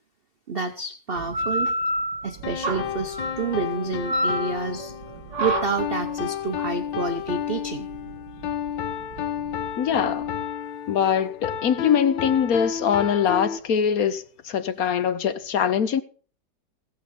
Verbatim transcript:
That's powerful, especially for students in areas without access to high quality teaching. Yeah, but implementing this on a large scale is such a kind of just challenging.